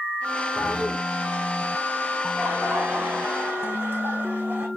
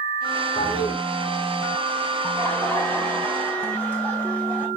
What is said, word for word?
(no speech)